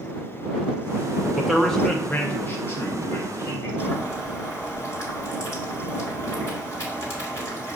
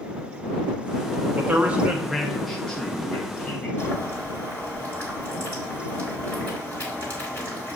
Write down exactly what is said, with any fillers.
But there is an advantage to